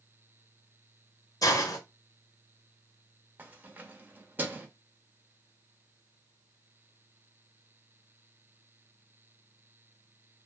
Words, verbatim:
(no speech)